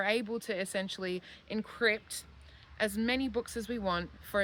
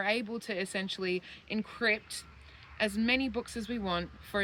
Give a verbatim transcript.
We're able to essentially encrypt as many books as we want for